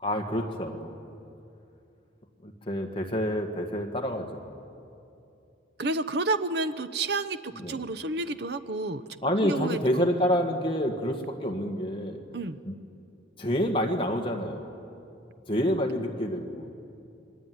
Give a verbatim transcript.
아 그렇죠. 제 대세 대세에 따라가죠. 그래서 그러다 보면 또 취향이 또 네. 그쪽으로 쏠리기도 하고 저 같은 아니 자기 경우에도 대세를 따라하는 게 그럴 수밖에 없는 게 음. 음 제일 많이 나오잖아요. 제일 많이 듣게 되고.